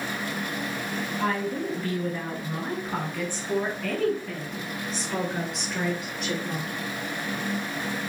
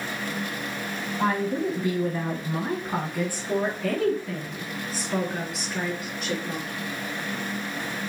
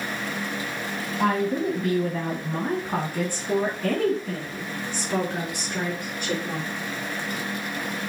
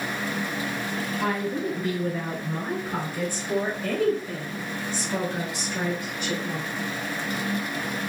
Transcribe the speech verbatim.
I wouldn't be without my pockets for anything, spoke up Striped Chipmunk.